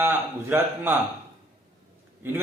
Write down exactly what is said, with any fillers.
ગુજરાતમાં